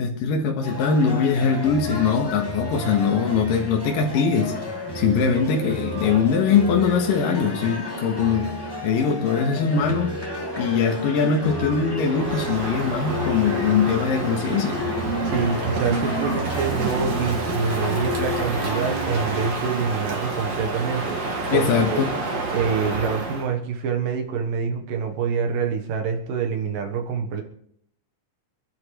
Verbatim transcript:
estoy recapacitando, voy a dejar el dulce. No, tampoco, o sea, no, no te, no te castigues. Simplemente que de un de vez en cuando no hace daño, ¿sí? Como, como te digo, todo eso es malo y ya esto ya no es cuestión de gusto, sino es más como un tema de conciencia. Sí, gracias por la cantidad que hay que eliminarlo completamente. Exacto. Eh, la última vez que fui al médico, él me dijo que no podía realizar esto de eliminarlo completamente.